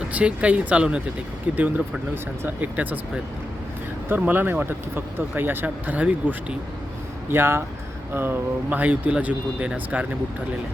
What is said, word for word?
जे काही चालवण्यात येते की देवेंद्र फडणवीस यांचा एकट्याचाच प्रयत्न, तर मला नाही वाटत की फक्त काही अशा ठराविक गोष्टी या महायुतीला जिंकून देण्यास कारणीभूत ठरलेल्या